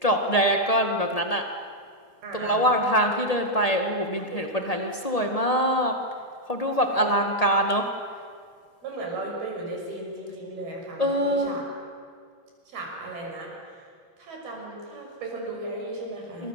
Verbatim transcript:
เจาะไดอะกอนแบบนั้นอะตรงระหว่างทางที่เดินไปโอ้โหวินเทจคนถ่ายรูปสวยมากเขาดูแบบอลังการเนาะมันเหมือนเราไปอยู่ในซีนจริงๆเลยค่ะฉากฉากอะไรนะถ้าจำถ้าเป็นคนดูแฮร์รี่ใช่ไหมคะ